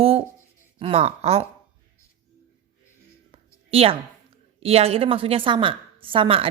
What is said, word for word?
mau. Iyang. Iyang itu maksudnya sama. Sama.